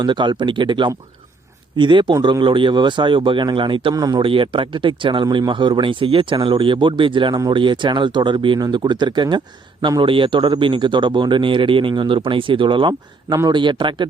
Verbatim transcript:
வந்து கால் பண்ணி கேட்டுக்கலாம். இதே போன்றவங்களுடைய விவசாய உபகரணங்கள் அனைத்தும் நம்மளுடைய டிராக்டர் டெக் சேனல் மூலியமாக விற்பனை செய்ய சேனலுடைய போட் பேஜில் நம்மளுடைய சேனல் தொடர்பு எண் வந்து கொடுத்துருக்கேங்க. நம்மளுடைய தொடர்பு எண்ணுக்கு தொடர்பு கொண்டு நேரடியாக நீங்கள் வந்து விற்பனை செய்து கொள்ளலாம். நம்மளுடைய டிராக்டர்